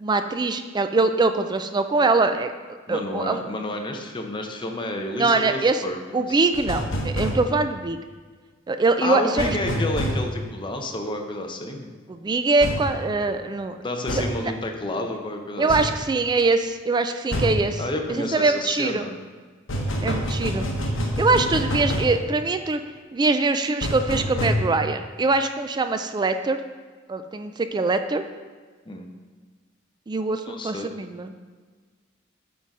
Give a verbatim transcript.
Uma atriz, ele ele ele contracenou com ela, eh, Mas não é mas não é neste filme, neste filme é Não, Elizabeth olha, esse o Perkins. Big não, eu estou a falar do Big. Ele Ah, eu o Big é aquele em que ele tipo dança ou qualquer coisa assim? O Big é qua eh, no Dança em cima de um teclado ou qualquer coisa Eu acho assim? que sim, é esse. Eu acho que sim que é esse. Ah, eu Mas esse conheço também é essa muito giro. cena. É muito giro. Eu acho que tu devias, eh, para mim, tu devias ver os filmes que ele fez com a Meg Ryan. Eu acho que um chama-se Letter, ou tem de dizer que é Letter, Hum, e o outro não não faço a sei. mínima.